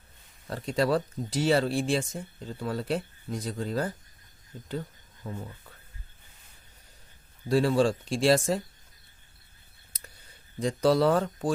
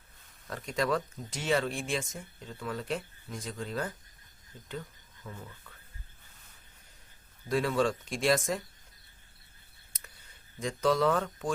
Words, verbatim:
আর কিতাবত D আর ই দি আছে এটো তোমালোকে নিজে করিবা এটো হোমওয়ার্ক দুই নম্বরত কি দি আছে যে তলৰ